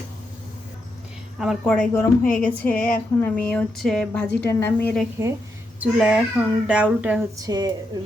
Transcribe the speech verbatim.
আমার কড়াই গরম হয়ে গেছে। এখন আমি হচ্ছে ভাজিটা নামিয়ে রেখে চুলায় এখন ডাউলটা হচ্ছে